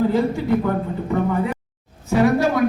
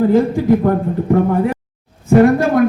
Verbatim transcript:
Health department. அப்புறமா அதே சிறந்த